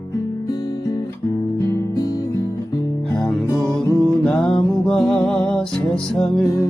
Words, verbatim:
한 그루 나무가 세상을